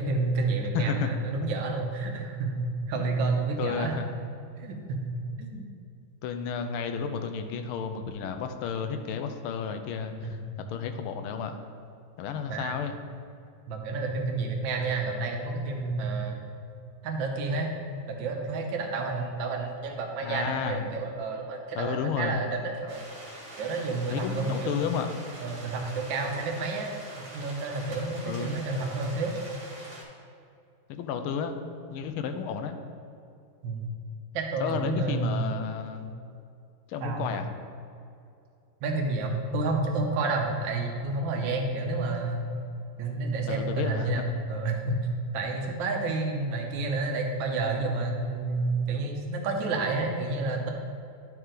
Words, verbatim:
Phim kinh nghiệm Việt Nam là đúng dở luôn. Không thì con cũng biết tôi dở. tôi ờ, ngay từ lúc mà tôi nhìn cái khâu mà gọi như là poster, thiết kế poster này kia, là tôi thấy không ổn đấy không ạ. Cảm giác nó sao mà ấy. mà kiểu nói về phim kinh dị Việt Nam nha, gần đây nó có cái phim mà Thánh Tử Kiên ấy, là kiểu tôi thấy cái tạo tạo hình tạo hình nhân vật Maya nó kiểu À, kiểu ờ đúng rồi, cái tạo ừ hình nó đúng khá rồi, là đỉnh đấy, kiểu, kiểu nó dùng người thấy thật cũng luôn, đầu tư lắm ạ. ờ, người thật kiểu cao hai mét mấy á, nên nên là kiểu cái phim Ừ, nó chân thật hơn xíu. thấy cũng đầu tư á, nghĩ cái phim đấy cũng ổn đấy. Ừ. Chắc tôi Đỡ hơn đấy cũng cái phim mà uh, chứ ông cũng sao, coi à. mấy phim gì không, tôi không, chắc tôi không coi đâu, tại vì tôi không có thời gian, kiểu nếu mà để, để Ừ xem tôi biết truyền hình như nào. mà. Ờ. Tại sắp tới thi này kia nữa, để bao giờ giờ mà kiểu như nó có chiếu lại á, kiểu như là